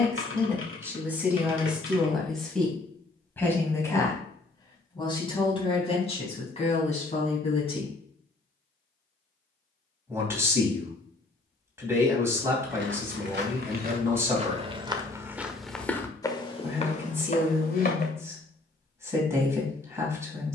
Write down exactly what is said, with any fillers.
Next minute, she was sitting on a stool at his feet, petting the cat, while she told her adventures with girlish volubility. Want to see you. Today I was slapped by Missus Maloney and had no supper. For how to conceal your wounds, said David, half to himself.